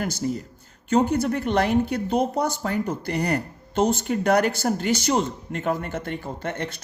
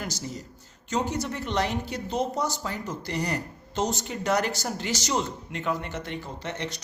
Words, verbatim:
नहीं है, क्योंकि जब एक लाइन के दो पास पॉइंट होते हैं तो उसके डायरेक्शन रेशियोज निकालने का तरीका होता है एक्स